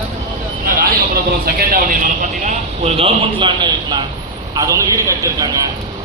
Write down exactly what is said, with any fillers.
ராஜகோபுரபுரம் second அவனியில் வந்து பார்த்தீங்கன்னா ஒரு கவர்மெண்ட் லேண்ட் இருக்குண்ணா, அது வந்து வீடு கட்டிருக்காங்க.